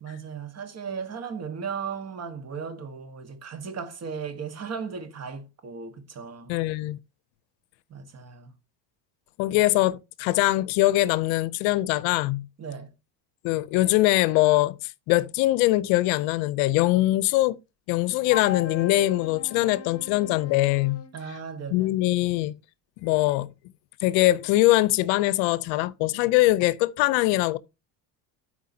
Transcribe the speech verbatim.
맞아요. 사실 사람 몇 명만 모여도 이제 가지각색의 사람들이 다 있고, 그쵸? 네. 맞아요. 거기에서 가장 기억에 남는 출연자가 네. 그 요즘에 뭐 몇 기인지는 기억이 안 나는데 영숙 영숙이라는 닉네임으로 출연했던 출연자인데 아, 네네. 본인이 뭐 되게 부유한 집안에서 자랐고 사교육의 끝판왕이라고